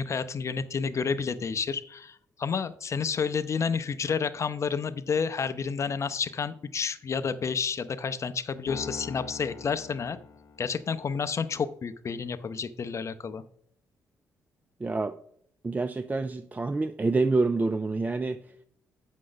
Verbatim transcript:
hayatını yönettiğine göre bile değişir. Ama senin söylediğin hani hücre rakamlarını bir de her birinden en az çıkan üç ya da beş ya da kaç tane çıkabiliyorsa sinapsa eklersen eğer gerçekten kombinasyon çok büyük beynin yapabilecekleriyle alakalı. Ya gerçekten hiç tahmin edemiyorum durumunu. Yani